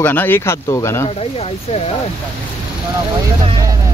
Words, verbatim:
होगा ना, एक हाथ तो होगा ना। ऐसे है